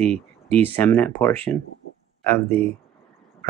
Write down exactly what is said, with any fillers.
the disseminant portion of the